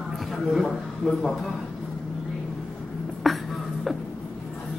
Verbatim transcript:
Nước, nước ngọt thôi.